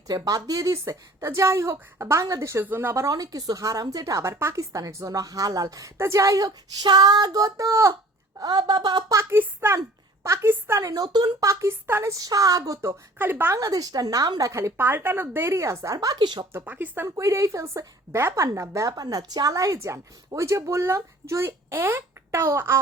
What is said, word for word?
বাদ দিয়ে দিচ্ছে। তা যাই হোক, বাংলাদেশের জন্য আবার অনেক কিছু হারাম যেটা আবার পাকিস্তানের জন্য হালাল। তা যাই হোক, স্বাগত বাবা পাকিস্তান, পাকিস্তানে, নতুন পাকিস্তানে স্বাগত। খালি বাংলাদেশটার নামটা খালি পাল্টানোর দেরি আছে, আর বাকি সব তো পাকিস্তান কইরেই ফেলছে। ব্যাপার না ব্যাপার না, চালাই যান। ওই যে বললাম, যদি একটাও